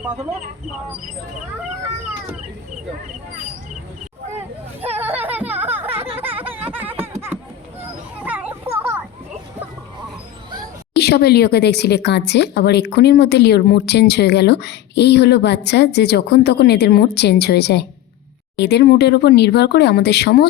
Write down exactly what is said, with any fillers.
পাঁচ হলো সবে লিওকে দেখছিলে কাঁদছে, আবার এক্ষুনির মধ্যে লিওর মুড চেঞ্জ হয়ে গেল। এই হলো বাচ্চা, যে যখন তখন এদের মুড চেঞ্জ হয়ে যায়। এদের মুডের উপর নির্ভর করে আমাদের সমস্ত